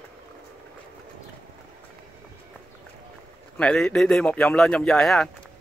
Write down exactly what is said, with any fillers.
Này đi đi đi một vòng lên vòng về hả anh?